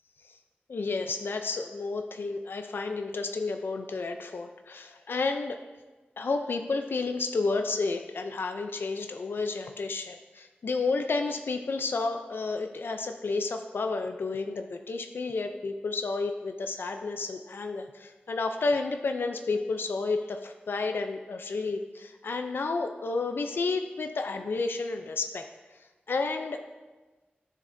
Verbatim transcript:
Yes, that's more thing I find interesting about the Red Fort, and how people feelings towards it and having changed over generation. The old times people saw uh, it as a place of power. During the British period, people saw it with the sadness and anger, and after independence, people saw it the pride and uh, relief, and now uh, we see it with the admiration and respect. And